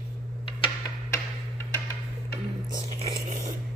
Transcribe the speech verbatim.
(no speech)